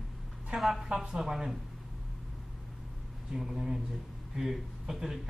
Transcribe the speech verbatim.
테라플랍스라고 하는 지금 뭐냐면 이제 그 것들을